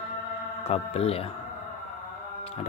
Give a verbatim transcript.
kabel ya.